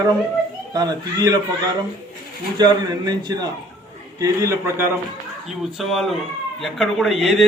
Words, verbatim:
తన తిథిల ప్రకారం పూజారులు నిర్ణయించిన తేదీల ప్రకారం ఈ ఉత్సవాలు ఎక్కడ కూడా ఏదే